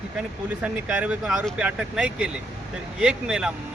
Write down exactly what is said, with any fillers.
ठिकाणी पोलिसांनी कारवाई करून आरोपी अटक नाही केले तर एक मेला